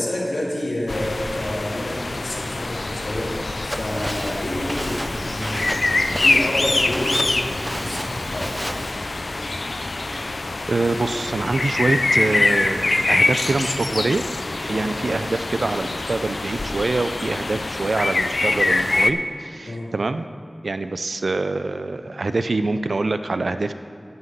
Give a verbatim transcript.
مثلا دلوقتي بص انا عندي شويه اهداف كده مستقبليه، يعني في اهداف كده على المستقبل البعيد شويه وفي اهداف شويه على المستقبل القريب. تمام، يعني بس اهدافي ممكن اقول لك على اهدافي